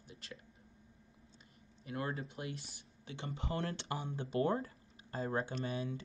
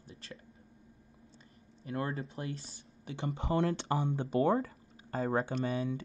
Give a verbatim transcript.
the chip. In order to place the component on the board, I recommend